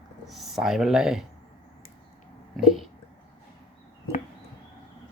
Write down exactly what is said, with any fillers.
ใส่ไปเลยนี่